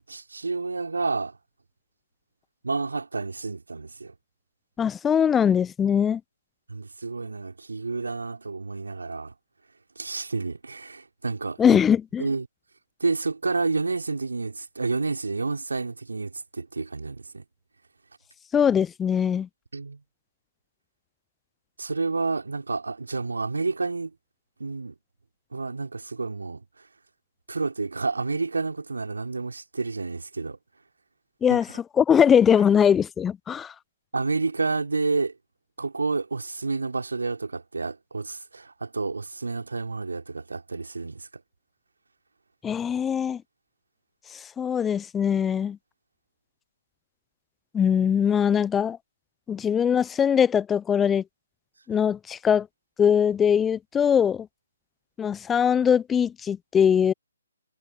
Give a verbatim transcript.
父親がマンハッタンに住んでたんですよ。あ、そうなんですね。なんですごいなんか奇遇だなと思いながら聞いてね。なんか、で、でそっからよねん生の時に移って、あ、よねん生でよんさいの時に移ってっていう感じなんですね。そうですね。それはなんか、あ、じゃあもうアメリカに、んはなんかすごいもう、プロというか、アメリカのことなら何でも知ってるじゃないですけど、いや、そこまででもないですよ。アメリカでここおすすめの場所だよとかって、あ、おす、あとおすすめの食べ物だよとかってあったりするんですか？ええそうですね。うん、まあなんか、自分の住んでたところでの近くで言うと、まあ、サウンドビーチっていう